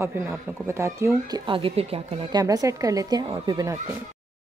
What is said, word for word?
और फिर मैं आप लोगों को बताती हूँ कि आगे फिर क्या करना है। कैमरा सेट कर लेते हैं और फिर बनाते हैं।